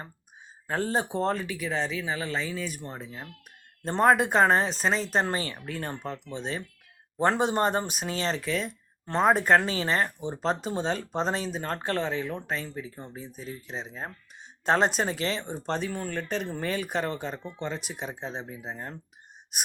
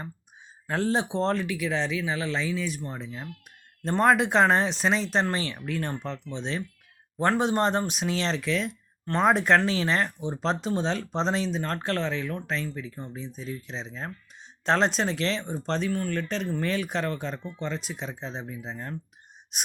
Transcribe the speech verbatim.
நல்ல குவாலிட்டி கிடாரி, நல்ல லைனேஜ் மாடுங்க. இந்த மாட்டுக்கான சினைத்தன்மை அப்படின்னு நம்ம பார்க்கும்போது ஒன்பது மாதம் சினையாக இருக்குது. மாடு கண்ணின ஒரு பத்து முதல் பதினைந்து நாட்கள் வரையிலும் டைம் பிடிக்கும் அப்படின்னு தெரிவிக்கிறாருங்க. தலைச்சனுக்கே ஒரு பதிமூணு லிட்டருக்கு மேல் கறவை கறக்கும், குறைச்சி கறக்காது அப்படின்றாங்க.